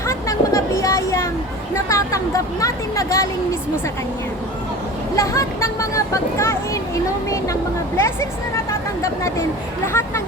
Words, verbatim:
Lahat ng mga biyayang natatanggap natin na galing mismo sa Kanya. Lahat ng mga pagkain, inumin, ng mga blessings na natatanggap natin, lahat ng